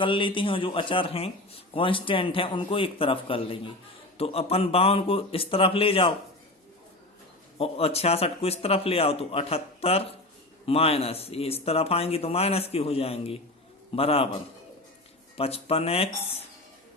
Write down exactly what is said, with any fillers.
कर लेते हैं, जो अचर हैं कांस्टेंट हैं उनको एक तरफ कर लेंगे। तो अपन बावन को इस तरफ ले जाओ और छियासठ को इस तरफ ले आओ तो अठहत्तर माइनस इस तरफ आएंगे तो माइनस के हो जाएंगे बराबर पचपन एक्स